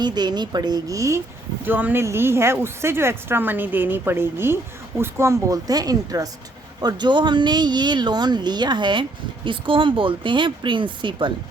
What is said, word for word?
देनी पड़ेगी, जो हमने ली है उससे जो एक्स्ट्रा मनी देनी पड़ेगी उसको हम बोलते हैं इंटरेस्ट। और जो हमने ये लोन लिया है इसको हम बोलते हैं प्रिंसिपल।